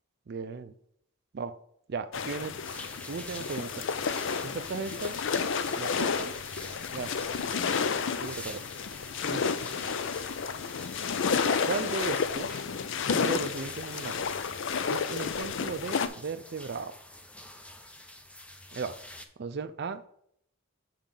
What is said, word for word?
Bien. Vamos. Ya. Aquí viene tu última pregunta. ¿Aceptas esto? Ya. ¿Cuál de estos son los siguientes animales? Es un ejemplo de vertebrado. Ahí va. Opción A.